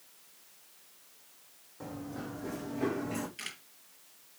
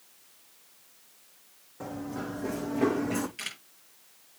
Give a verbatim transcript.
(no speech)